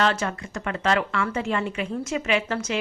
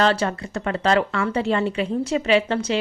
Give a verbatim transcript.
జాగ్రత్త పడతారు. ఆంతర్యాన్ని గ్రహించే ప్రయత్నం చేయ